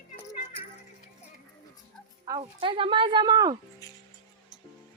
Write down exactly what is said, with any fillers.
আও এই জামাই জামাও